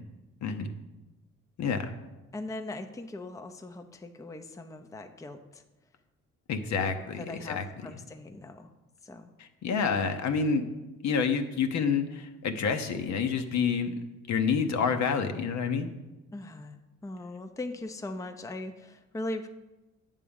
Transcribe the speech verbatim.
Mhm. Yeah. And then I think it will also help take away some of that guilt Exactly, that I have from exactly. saying no, so Yeah, I mean, you know, you you can address it, you know, you just be your needs are valid, you know what I mean? Uh-huh. Oh, well, thank you so much. I really